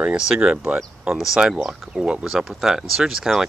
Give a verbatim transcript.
wearing a cigarette butt on the sidewalk. What was up with that? And Serge is kind of like